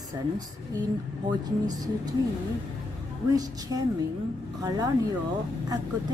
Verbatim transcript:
citizens in Ho Chi Minh City, which charming colonial architecture.